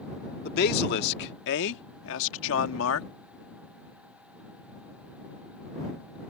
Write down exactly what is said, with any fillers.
The basilisk, eh? Asked John Mark.